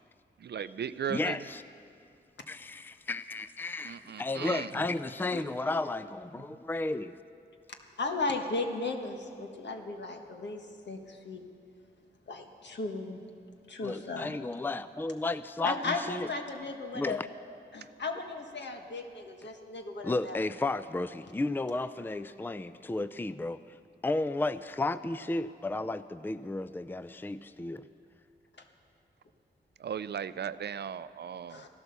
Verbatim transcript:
You like big girls? Yes. Hey, look, I ain't ashamed of what I like on bro grade. I like big niggas, but you gotta be like at least six feet, like two, two look, something. I ain't gonna lie. I don't like sloppy I, I shit. Like a nigga with look. A, I wouldn't even say I'm a big nigga, just a nigga with look, a Look, hey, Fox, broski, you know what I'm finna explain to a T, bro. I don't like sloppy shit, but I like the big girls that got a shape still. Oh, you like goddamn, um,